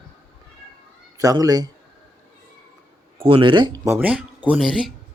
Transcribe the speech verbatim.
चांगलं आहे. कोण आहे रे बाबड्या, कोण आहे रे?